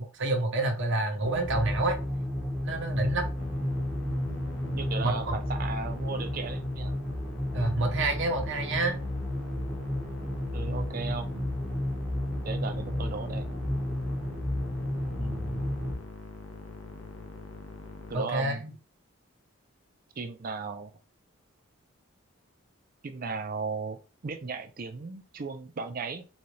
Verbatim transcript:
sử dụng một kỹ thuật gọi là ngũ bán cầu não á, nó nó đỉnh lắm. Như kiểu là phản xạ vô điều kiện đấy. Ờ, một hai nhé, một hai nhá. Ừ, ok không? Để là cái tôi đổ đây. Từ ok. Chim nào chim nào biết nhảy tiếng chuông báo nháy?